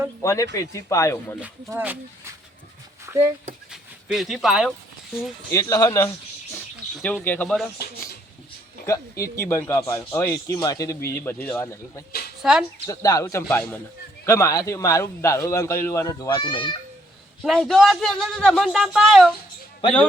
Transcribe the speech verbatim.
ઓને પેટથી પાયો મને હા તે પેટથી પાયો એટલે હ ને કેવું કે ખબર કે ઈટકી બંકા પાયો હવે ઈટકી માટે તો બીજી બધી દવા નહીં ભાઈ સર તો દારૂ ચંપાય મને કે મારાથી મારું દારૂ બંધ કરી લેવાનું જોવાતું નહીં નહીં જોવાતું એટલે તો તમને તાપ પાયો પણ